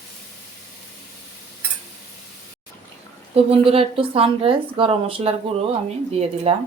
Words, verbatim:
তো বন্ধুরা একটু সানরাইজ গরম মশলার গুঁড়ো আমি দিয়ে দিলাম।